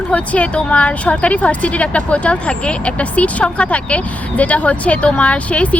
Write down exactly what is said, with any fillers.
হচ্ছে তোমার সরকারি ভার্সিটির একটা পোর্টাল থাকে, একটা সিট সংখ্যা থাকে, যেটা হচ্ছে তোমার সেই